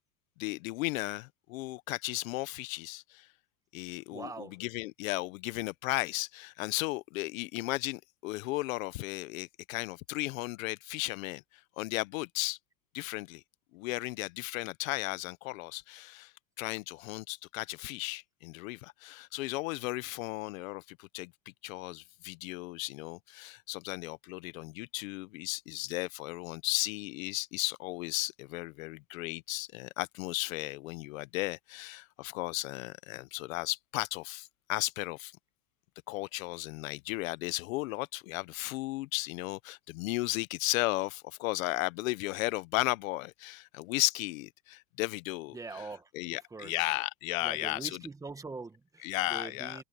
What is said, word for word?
the the winner who catches more fishes, eh, will, will be Wow. given, yeah, will be given a prize. And so the, i- imagine a whole lot of a, a, a kind of three hundred fishermen on their boats differently, wearing their different attires and colors, trying to hunt to catch a fish in the river. So it's always very fun. A lot of people take pictures, videos, you know. Sometimes they upload it on YouTube. It's, it's there for everyone to see. It's, it's always a very, very great uh, atmosphere when you are there, of course. Uh, and so that's part of aspect of the cultures in Nigeria. There's a whole lot. We have the foods, you know, the music itself. Of course, I, I believe you're head of Banner Boy, uh, Whiskey, Davido. Yeah, oh, Yeah, of course. yeah, yeah, Yeah, the yeah. So, whiskey th- is also yeah, the yeah. the